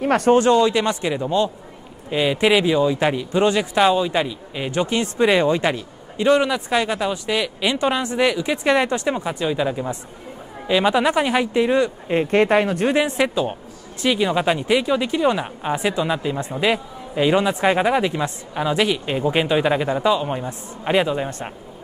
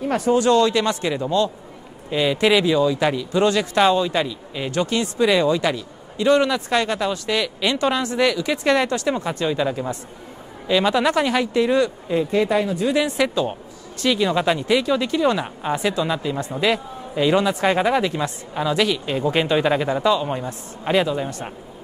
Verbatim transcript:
今賞状を置いてますけれども、えー、テレビを置いたりプロジェクターを置いたり、えー、除菌スプレーを置いたり、いろいろな使い方をしてエントランスで受付台としても活用いただけます。えー、また中に入っている、えー、携帯の充電セットを地域の方に提供できるようなあセットになっていますので、えー、いろんな使い方ができます。あのぜひ、えー、ご検討いただけたらと思います。ありがとうございました。